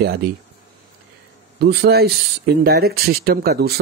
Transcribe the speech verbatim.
इत्यादि। दूसरा इस इनडायरेक्ट सिस्टम का दूसरा